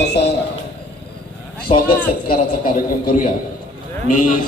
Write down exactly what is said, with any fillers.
स्वागत सत्काराचा कार्यक्रम करूया। मी